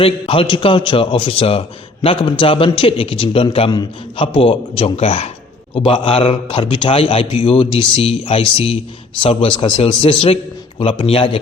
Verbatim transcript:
District Horticulture Officer Nakabanta Bantit Ekijingdon Kam Hapo Jongka Uba Ar Karbitai I P O D C I C Southwest Castle District Ula Penyat